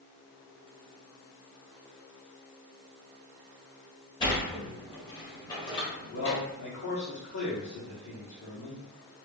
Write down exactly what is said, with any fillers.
Well, my course is clear, said the Phoenix firmly.